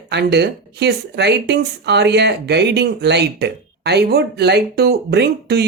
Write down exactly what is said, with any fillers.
and his writings are a guiding light. I would like to bring to